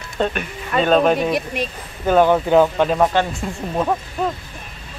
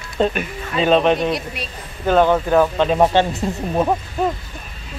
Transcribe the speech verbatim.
Inilah banyak. Itulah kalau tidak pada makan semua.